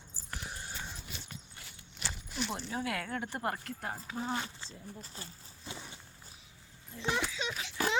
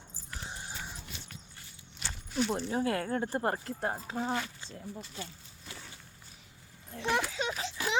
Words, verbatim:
പൊന്നു വേഗം എടുത്ത് പറക്കി താട്ടാ ചേമ്പൊക്കെ.